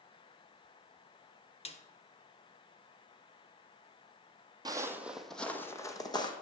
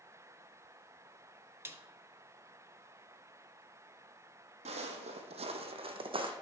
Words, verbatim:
(no speech)